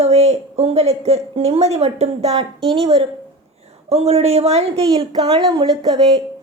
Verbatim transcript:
உங்களுக்கு நிம்மதி மட்டும்தான் இனி வரும். உங்களுடைய வாழ்க்கையில் காலம் முழுக்கவே